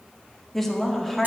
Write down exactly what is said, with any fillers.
There's a lot of heart